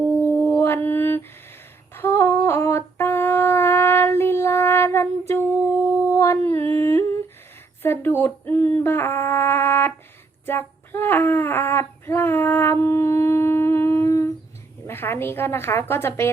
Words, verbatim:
วนทอดตาลีลารันจวนสะดุดบาทจากพลาดพลามเห็นไหมคะนี่ก็นะคะก็จะเป็น